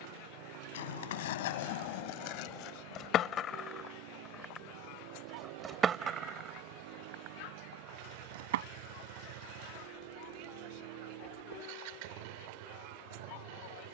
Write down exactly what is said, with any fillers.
(no speech)